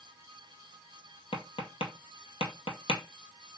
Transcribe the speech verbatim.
(no speech)